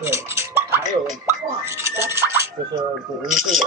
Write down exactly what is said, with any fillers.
对，还有哇，就是补充这个。